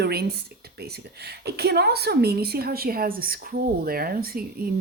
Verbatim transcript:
your instinct, basically. It can also mean, you see how she has a scroll there? I don't see in